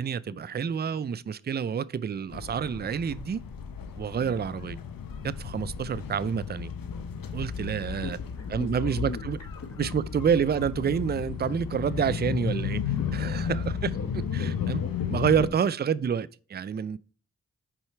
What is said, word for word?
الدنيا تبقى حلوة ومش مشكلة وأواكب الأسعار اللي عِليت دي وأغيّر العربية، جات في خمستاشر تعويمة تانية، قُلت لا ما مش مكتوبة مش مكتوبة لي بقى ده أنتم جايين أنتم عاملين القرارات دي عشاني والّا إيه؟ تمام، ما غيّرتهاش لغاية دلوقتي، يعني من